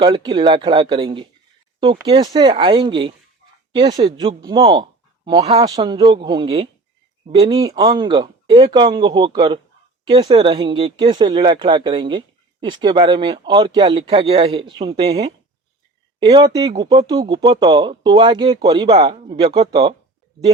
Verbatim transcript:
कल की लीला खेला करेंगे। तो कैसे आएंगे, कैसे जुग्म महासंजोग होंगे, बेनी अंग एक अंग होकर कैसे रहेंगे, कैसे लीला खेला करेंगे, इसके बारे में और क्या लिखा गया है सुनते हैं। एयति गुपतु गुपत तो आगे करिबा व्यकत